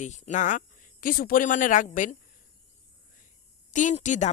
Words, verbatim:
না, কিছু পরিমাণে রাখবেন। তিনটি ধাপ